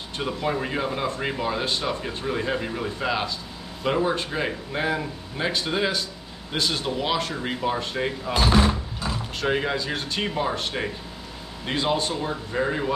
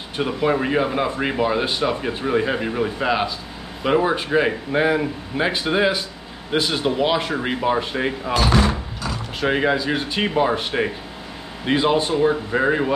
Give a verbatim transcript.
to the point where you have enough rebar. This stuff gets really heavy really fast, but it works great. And then next to this, this is the washer rebar stake. Um, I'll show you guys. Here's a T-bar stake. These also work very well.